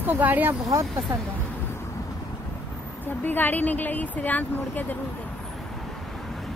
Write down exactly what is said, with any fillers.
को गाड़ियाँ बहुत पसंद है। जब भी गाड़ी निकलेगी श्रेयांश मुड़ के जरूर देखें।